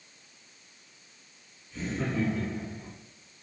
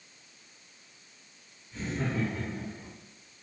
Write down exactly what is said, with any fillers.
(no speech)